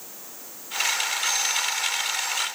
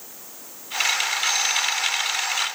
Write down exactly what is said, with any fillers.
(no speech)